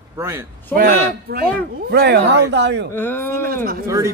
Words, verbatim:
Bryant. Bryant. Bryant. Bryant. How old are you? Uh, thirty.